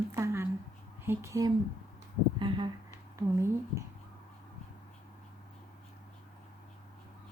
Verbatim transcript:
น้ำตาลให้เข้มนะคะตรงนี้